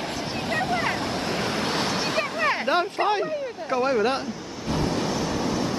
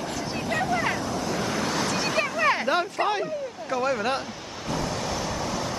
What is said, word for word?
Did you get wet? Did you get wet? No, fine. Go away with that.